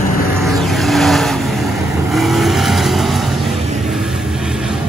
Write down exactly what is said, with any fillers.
(no speech)